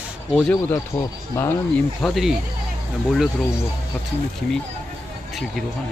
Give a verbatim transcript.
어제보다 더 많은 인파들이 몰려 들어온 것 같은 느낌이 들기도 하네요.